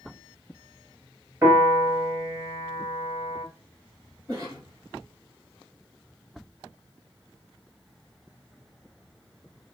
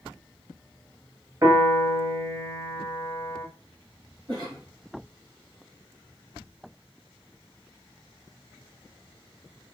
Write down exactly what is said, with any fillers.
(no speech)